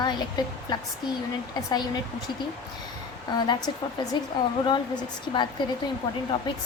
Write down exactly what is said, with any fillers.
Electric flux की unit SI unit पूछी थी। That's it for physics. Overall physics की बात करें तो इंपॉर्टेंट टॉपिक्स